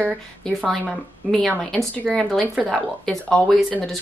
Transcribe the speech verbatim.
that you're following my, me on my Instagram. The link for that will, is always in the description